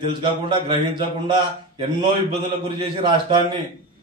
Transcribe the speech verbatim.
తెలుసుకోకుండా గ్రహించకుండా ఎన్నో ఇబ్బందులకు గురి చేసి రాష్ట్రాన్ని